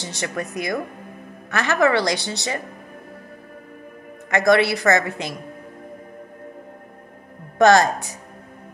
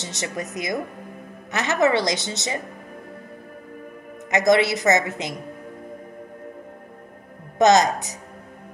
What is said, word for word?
relationship with you. I have a relationship. I go to you for everything. But